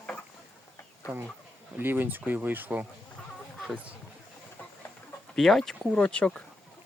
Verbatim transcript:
Там Лівенської вийшло щось п'ять курочок.